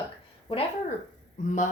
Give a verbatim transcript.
Whatever mode